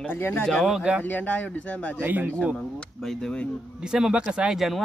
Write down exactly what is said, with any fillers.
Alienda alienda hiyo December hajaisha manguo by the way. December mpaka saa Januari.